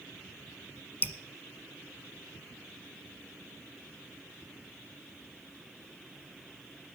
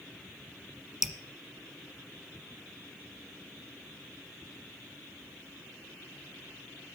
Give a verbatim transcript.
(no speech)